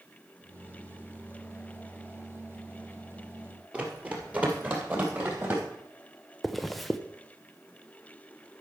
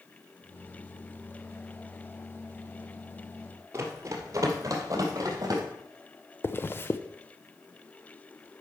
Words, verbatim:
(no speech)